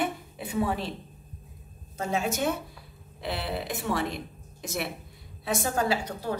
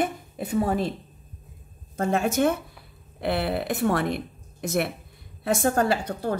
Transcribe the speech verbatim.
ثمانين، طلعتها ثمانين. زين هسه طلعت الطول